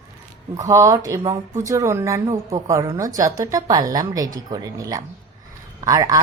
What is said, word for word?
ঘট এবং পুজোর অন্যান্য উপকরণও যতটা পারলাম রেডি করে নিলাম। আর